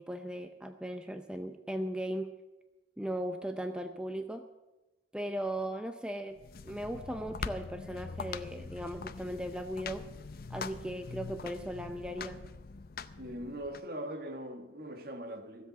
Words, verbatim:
después de Avengers Endgame no gustó tanto al público. Pero no sé, me gusta mucho el personaje de, digamos, justamente de Black Widow, así que creo que por eso la miraría. Eh, no, yo la verdad que no, no me llama la película.